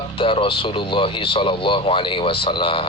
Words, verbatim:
Rasulullah sallallahu alaihi wasallam.